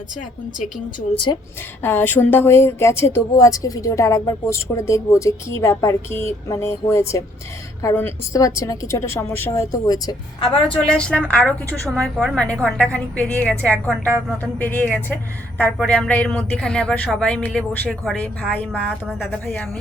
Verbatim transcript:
আছে, এখন চেকিং চলছে। সন্ধ্যা হয়ে গেছে, তবুও আজকে ভিডিওটা আর একবার পোস্ট করে দেখবো যে কি ব্যাপার, কি মানে হয়েছে, কারণ বুঝতে পারছি না, কিছু একটা সমস্যা হয়তো হয়েছে। আবারও চলে আসলাম আরও কিছু সময় পর, মানে ঘন্টাখানিক পেরিয়ে গেছে, এক ঘন্টা মতন পেরিয়ে গেছে। তারপরে আমরা এর মধ্যেখানে আবার সবাই মিলে বসে ঘরে, ভাই, মা, তোমার দাদা ভাই, আমি